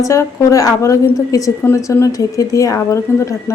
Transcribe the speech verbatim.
নাড়াচাড়া করে আবারও কিন্তু কিছুক্ষণের জন্য ঢেকে দিয়ে আবারও কিন্তু ঢাকনা